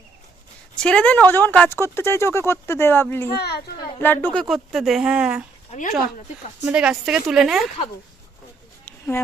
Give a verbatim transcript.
ছেড়ে দে না, ও যখন কাজ করতে চাইছে ওকে করতে দে বাবলি, লাড্ডুকে করতে দে। হ্যাঁ আমাদের গাছ থেকে তুলে নে খাবো।